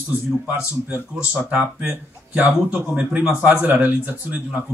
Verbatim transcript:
svilupparsi un percorso a tappe che ha avuto come prima fase la realizzazione di una